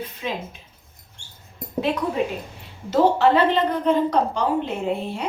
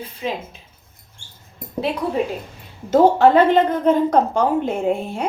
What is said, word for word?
Different. देखो बेटे, दो अलग अलग अगर हम कंपाउंड ले रहे हैं